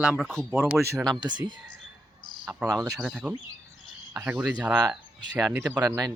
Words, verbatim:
আমরা খুব বড় পরিসরে নামতেছি, আপনারা আমাদের সাথে থাকুন। আশা করি যারা শেয়ার নিতে পারেন নাই